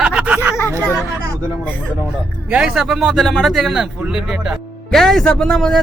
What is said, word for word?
guys അപ്പൊ മുതലമട എത്തിക്കണം full guys അപ്പൊ നമ്മൾ